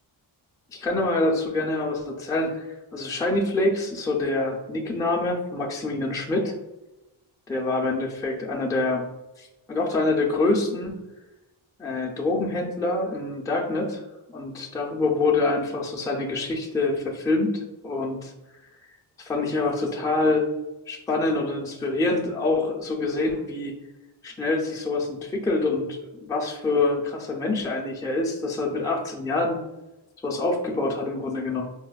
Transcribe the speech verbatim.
Ich kann aber dazu gerne mal was erzählen. Also Shiny Flakes ist so der Nickname von Maximilian Schmidt. Der war im Endeffekt einer der, ich glaube, einer der größten äh, Drogenhändler im Darknet. Und darüber wurde einfach so seine Geschichte verfilmt. Und das fand ich einfach total spannend und inspirierend, auch so gesehen, wie schnell sich sowas entwickelt und was für ein krasser Mensch eigentlich er ist, dass er mit achtzehn Jahren sowas aufgebaut hat im Grunde genommen.